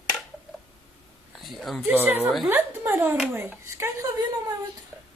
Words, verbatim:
Dit is even blind met haar way. Kijk gewoon weer naar mijn